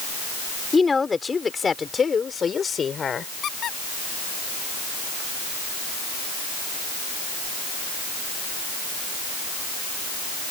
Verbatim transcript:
You know that you've accepted too, so you'll see her.